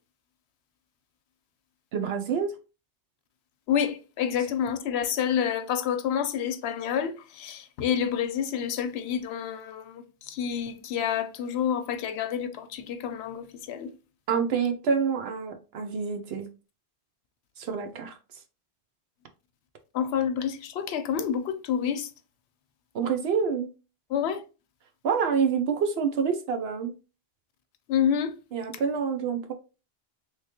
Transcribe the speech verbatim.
Le Brésil? Oui, exactement. C'est la seule, euh, parce qu'autrement c'est l'espagnol et le Brésil c'est le seul pays dont qui, qui a toujours, enfin qui a gardé le portugais comme langue officielle. Un pays tellement à, à visiter sur la carte. Enfin, le Brésil, je trouve qu'il y a quand même beaucoup de touristes. Au Brésil? Ouais. Voilà, il vit beaucoup sur le tourisme là-bas. Mhm. Il y a un peu de l'emploi.